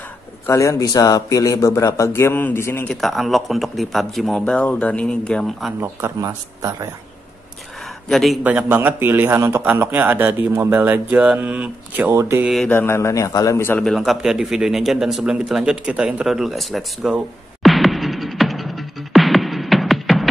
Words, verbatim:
Kalian bisa pilih beberapa game di sini kita unlock untuk di P U B G Mobile, dan ini game Unlocker Master ya. Jadi banyak banget pilihan untuk unlocknya, ada di Mobile Legends, C O D, dan lain-lainnya. Kalian bisa lebih lengkap lihat di video ini aja. Dan sebelum kita lanjut, kita intro dulu guys, let's go.